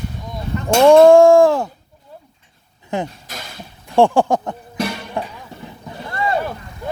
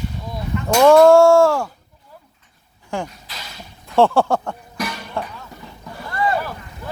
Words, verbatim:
โอ้โห